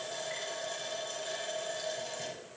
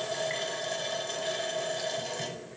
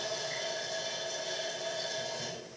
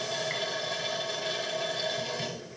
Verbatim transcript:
(no speech)